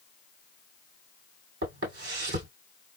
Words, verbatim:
(no speech)